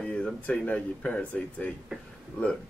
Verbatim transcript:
is. I'm telling you now, your parents ain't tell you. Look.